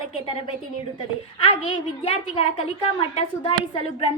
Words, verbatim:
ತರಬೇತಿ ನೀಡುತ್ತದೆ. ಹಾಗೆ ವಿದ್ಯಾರ್ಥಿಗಳ ಕಲಿಕಾ ಮಟ್ಟ ಸುಧಾರಿಸಲು ಗ್ರಂಥ